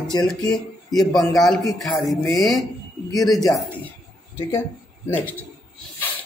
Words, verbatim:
चल के ये बंगाल की खाड़ी में गिर जाती है। ठीक है, नेक्स्ट